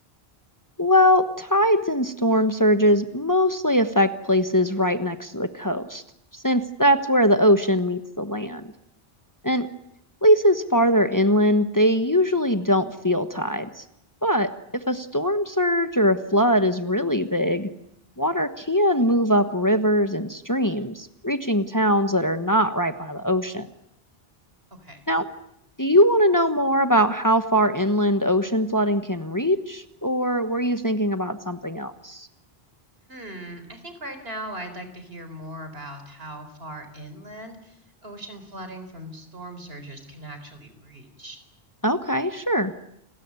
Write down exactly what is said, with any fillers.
Well, tides and storm surges mostly affect places right next to the coast, since that's where the ocean meets the land. And places farther inland, they usually don't feel tides. But if a storm surge or a flood is really big, water can move up rivers and streams, reaching towns that are not right by the ocean. Okay. Now, do you want to know more about how far inland ocean flooding can reach, or were you thinking about something else? Hmm, I think right now I'd like to hear more about how far inland ocean flooding from storm surges can actually reach. Okay, sure.